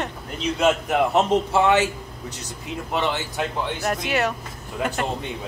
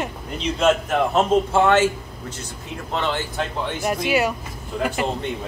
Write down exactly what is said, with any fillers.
Then you got uh, humble pie, which is a peanut butter type of ice cream. That's you. So that's all me.